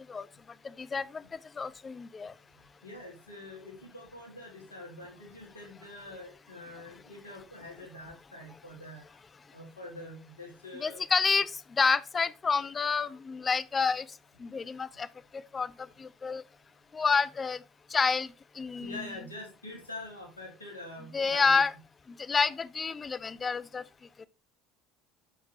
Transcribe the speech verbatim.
also, but the disadvantage is also in there. Yes, uh, if you talk about the disadvantages, then the uh, it uh, has a dark side for the uh, for the this. Uh, Basically, it's dark side from the like uh, it's very much affected for the people who are the child yeah, yeah, in. just kids are affected uh, They by this. are like the Dream Eleven. There is the cricket.